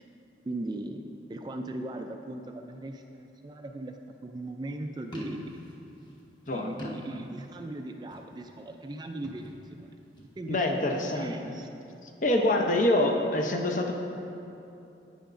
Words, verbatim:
Quindi per quanto riguarda appunto la crescita personale, quello è stato un momento di, di, di cambio di bravo, di svolta, di cambio di direzione. Quindi, Beh, interessante. E guarda, io essendo stato